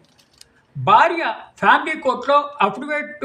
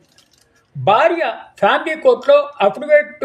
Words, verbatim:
భార్య ఫ్యామిలీ కోర్టులో అఫిడవిట్